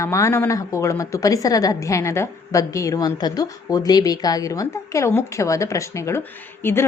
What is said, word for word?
ಮಾನವನ ಹಕ್ಕುಗಳು ಮತ್ತು ಪರಿಸರದ ಅಧ್ಯಯನದ ಬಗ್ಗೆ ಇರುವಂಥದ್ದು ಓದಲೇಬೇಕಾಗಿರುವಂಥ ಕೆಲವು ಮುಖ್ಯವಾದ ಪ್ರಶ್ನೆಗಳು. ಇದರ